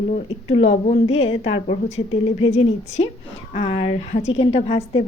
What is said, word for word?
একটু লবণ দিয়ে তারপর হচ্ছে তেলে ভেজে নিচ্ছি। আর চিকেনটা ভাজতে